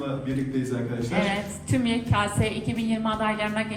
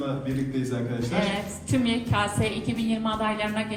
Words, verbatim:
Birlikteyiz arkadaşlar. Evet, tüm Y K S iki bin yirmi adaylarına